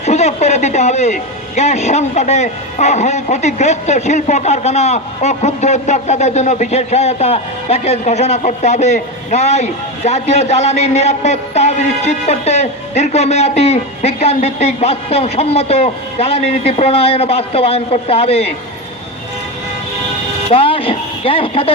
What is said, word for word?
সুযোগ করে দিতে হবে। গ্যাস সংকটে ক্ষতিগ্রস্ত শিল্প কারখানা ও ক্ষুদ্র উদ্যোক্তাদের জন্য বিশেষ সহায়তা প্যাকেজ ঘোষণা করতে হবে। নয়, জাতীয় জ্বালানি নিরাপত্তা নিশ্চিত করতে দীর্ঘমেয়াদী বিজ্ঞান ভিত্তিক বাস্তবসম্মত জ্বালানি নীতি প্রণয়ন ও বাস্তবায়ন করতে হবে। দশ, গ্যাস খাতে